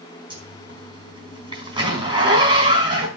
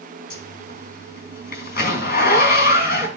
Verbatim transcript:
(no speech)